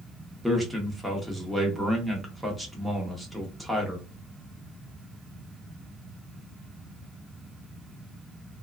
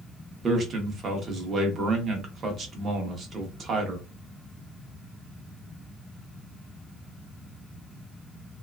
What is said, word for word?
Thurston felt his laboring and clutched Mona still tighter.